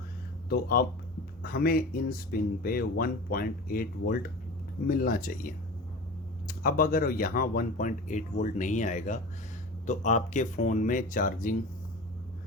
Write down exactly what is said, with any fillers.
तो अब हमें इन स्पिन पे वन पॉइंट एट वोल्ट मिलना चाहिए। अब अगर यहाँ वन पॉइंट एट वोल्ट नहीं आएगा तो आपके फ़ोन में चार्जिंग